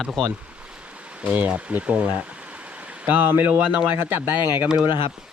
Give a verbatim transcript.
ทุกคนนี่ครับนี่กุ้งแล้วก็ไม่รู้ว่าน้องไว้เขาจับได้ยังไงก็ไม่รู้นะครับ